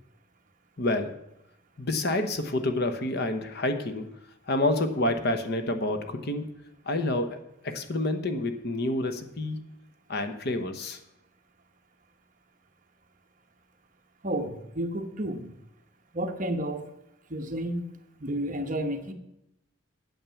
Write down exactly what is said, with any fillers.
Well, besides the photography and hiking, I'm also quite passionate about cooking. I love experimenting with new recipe and flavors. Oh, you cook too. What kind of cuisine do you enjoy making?